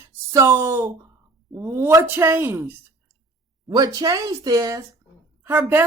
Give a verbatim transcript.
So what changed? What changed is her best